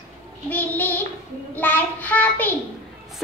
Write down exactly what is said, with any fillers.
We live life happily.